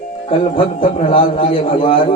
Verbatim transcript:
कल भक्त प्रहलाद के भगवान